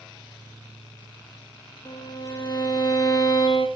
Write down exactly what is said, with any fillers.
(no speech)